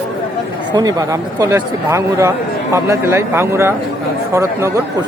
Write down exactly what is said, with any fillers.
শনিবার আমরা চলে আসছি ভাঙ্গুরা, পাবনা জেলায় ভাঙ্গুরা শরৎনগর।